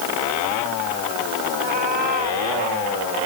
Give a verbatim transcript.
(no speech)